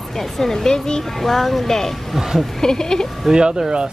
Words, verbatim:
It's been a busy, long day. The other uh,